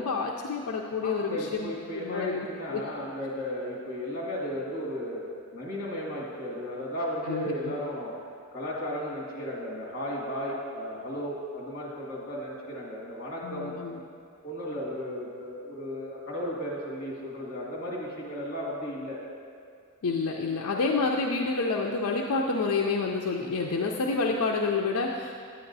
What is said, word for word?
ரொம்ப ஆச்சரியப்படக்கூடிய ஒரு விஷயம். அந்த இப்போ எல்லாமே அது வந்து ஒரு நவீனமயமாயிடுச்சு. அதுதான் வந்து எல்லாரும் கலாச்சாரம்னு நினச்சிக்கிறாங்க. அந்த ஹாய் பாய் ஹலோ அந்த மாதிரி சொல்கிறது தான் நினச்சிக்கிறாங்க. அந்த வணக்கம் ஒன்றும் இல்லை, ஒரு ஒரு கடவுள் பேரை சொல்லி சொல்கிறது அந்த மாதிரி விஷயங்கள் எல்லாம் வந்து இல்லை. இல்ல, இல்ல. அதே மாதிரி வீடுகள்ல வந்து வழிபாட்டு முறையுமே வந்து சொல்லி தினசரி வழிபாடுகள் விட